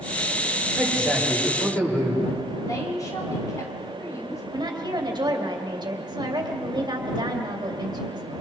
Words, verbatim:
Exactly. Look at Lou. They show me careful for you. We're not here on a joyride, Major, so I reckon we'll leave out the dime novel adventures.